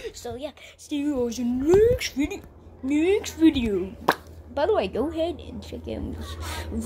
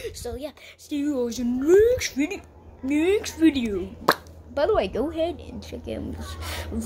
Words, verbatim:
So yeah, see you guys in the next video. Next video. By the way, go ahead and check out this